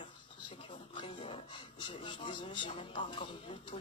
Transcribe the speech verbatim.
Tous ceux qui ont pris, euh, je, je, désolé, j'ai même pas encore vu tout.